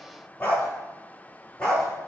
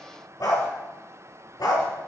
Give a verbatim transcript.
(no speech)